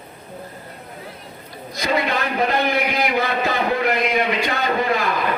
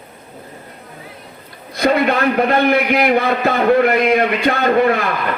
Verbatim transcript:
संविधान बदलने की वार्ता हो रही है, विचार हो रहा है।